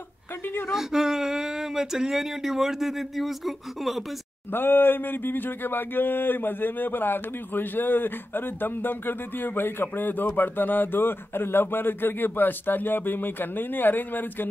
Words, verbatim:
Continue रो। मैं चल जा रही हूँ, डिवोर्स दे देती हूँ उसको वापस। भाई मेरी बीवी छोड़ के भाग गई मजे में, पर आखिरी खुश है। अरे दम दम कर देती है भाई, कपड़े दो, बर्तन दो। अरे लव मैरिज करके पछता लिया भाई, मैं करना ही नहीं, अरेंज मैरिज करना।